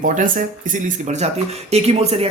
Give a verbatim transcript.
Importance है, इसीलिए इसकी बढ़ जाती है। एक ही मोल से